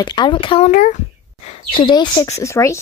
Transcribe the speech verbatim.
like advent calendar. So day six is right